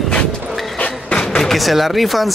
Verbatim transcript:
El que se la rifan